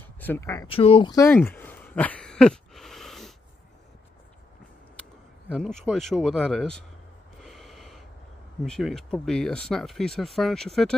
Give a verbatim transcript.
It's an actual thing. I'm not quite sure what that is. I'm assuming it's probably a snapped piece of furniture fitting.